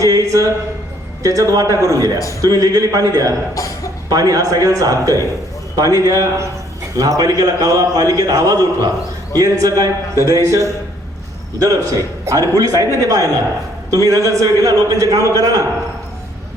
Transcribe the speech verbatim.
यायचं त्याच्यात वाटा करून दिल्या, तुम्ही लिगली पाणी द्या, पाणी हा सगळ्यांचा हक्क आहे, पाणी द्या, महापालिकेला कळवा, पालिकेत आवाज उठवा. यांचं काय दहशत दडपशाही. आणि पोलीस आहेत ना ते पाहायला, तुम्ही नगरसेवक ना, लोकांचे काम करा ना.